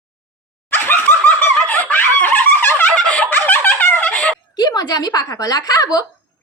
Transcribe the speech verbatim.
কি মজা, আমি পাকা কলা খাবো।